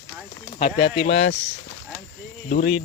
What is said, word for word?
Hati-hati Mas. Duri